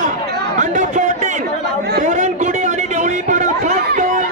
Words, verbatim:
under fourteen तोरणकुडी आणि देवळीपाडा first